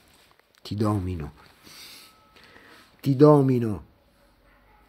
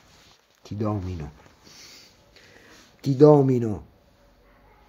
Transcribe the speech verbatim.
Ti domino. Ti domino.